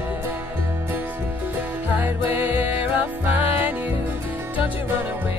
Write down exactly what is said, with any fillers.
Hide where I'll find you. Don't you run away.